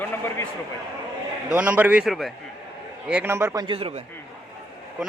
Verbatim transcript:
दोन नंबर वीस रुपये दोन नंबर वीस रुपये एक नंबर पंचवीस रुपये